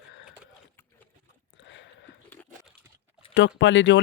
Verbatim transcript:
টক পালি দিয়ে